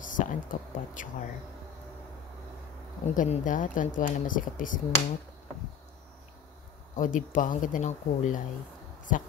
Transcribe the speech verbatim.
Saan ka pa, Char? Ang ganda. Tuwan-tuwa naman si Kapisngot. O, diba? Ang ganda ng kulay. Sakto.